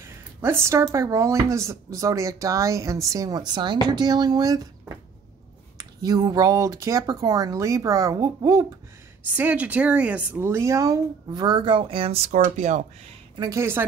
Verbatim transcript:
Let's start by rolling the zodiac die and seeing what signs you're dealing with. You rolled Capricorn, Libra, whoop, whoop, Sagittarius, Leo, Virgo, and Scorpio. And in case I